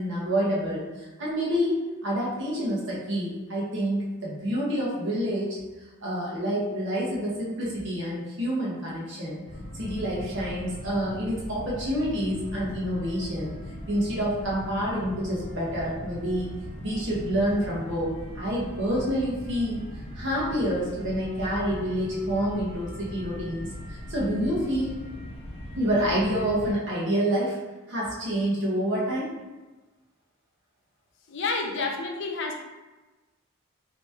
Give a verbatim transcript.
unavoidable. And maybe adaptation is the key. I think the beauty of village uh, li- lies in the simplicity and human connection. City life shines uh, in its opportunities and innovation. Instead of comparing which is better, maybe we should learn from both. I personally feel happiest when I carry village home into city routines. So, do you feel your idea of an ideal life has changed over time? Yeah, it definitely has